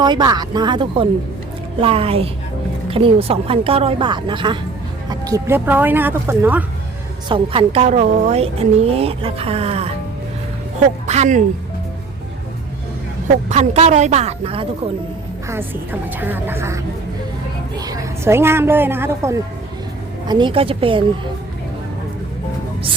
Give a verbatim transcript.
ร้อยบาทนะคะทุกคนลายคณิว สองพันเก้าร้อย บาทนะคะอัดคลิปเรียบร้อยนะคะทุกคนเนาะ สองพันเก้าร้อย อันนี้ราคา หกพัน หกพันเก้าร้อย บาทนะคะทุกคนผ้าสีธรรมชาตินะคะสวยงามเลยนะคะทุกคนอันนี้ก็จะเป็น